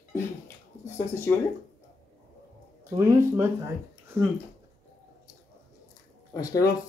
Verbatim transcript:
Ça, c'est chiolé? Oui, c'est ma taille. Acho que é nosso.